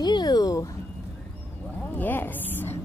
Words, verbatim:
You. Yes.